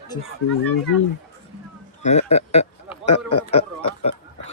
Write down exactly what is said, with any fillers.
Uh, uh, uh, uh, uh, uh, uh.